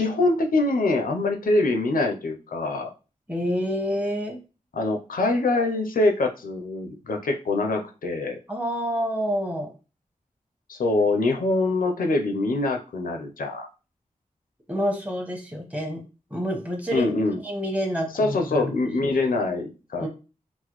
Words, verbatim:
基本的にね、あんまりテレビ見ないというか、へえ。あの、海外生活が結構長くて、ああ。そう、日本のテレビ見なくなるじゃん。まあ、そうですよね。む物うん理的うん。に見れなくそうそうそう、なるみ見し。れないかうん。